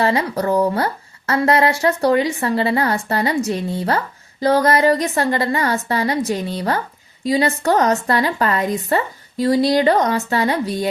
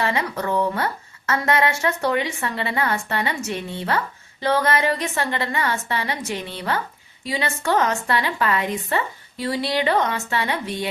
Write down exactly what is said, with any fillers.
ആസ്ഥാനം റോം, അന്താരാഷ്ട്ര തൊഴിൽ സംഘടന ആസ്ഥാനം ജനീവ, ലോകാരോഗ്യ സംഘടന ആസ്ഥാനം ജനീവ, യുനെസ്കോ ആസ്ഥാനം പാരീസ്, യുനീഡോ ആസ്ഥാനം വിയന്ന.